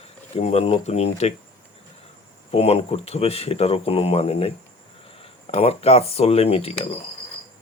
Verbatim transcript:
কিংবা নতুন ইনটেক প্রমাণ করতে হবে সেটারও কোনো মানে নেই। আমার কাজ চললে মিটে গেল।